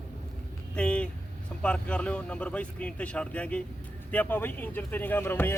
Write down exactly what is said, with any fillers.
ਤੇ ਸੰਪਰਕ ਕਰ ਲਿਓ। ਨੰਬਰ ਬਾਈ ਸਕਰੀਨ ਤੇ ਛੱਡ ਦਿਆਂਗੇ। ਤੇ ਆਪਾਂ ਬਾਈ ਇੰਜਨ ਤੇ ਨਿਗਾਹ ਮਰਾਉਣੀ ਆ